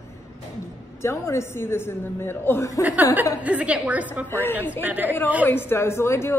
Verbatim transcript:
Don't want to see this in the middle. Does it get worse before it gets better? It, it always does. So I do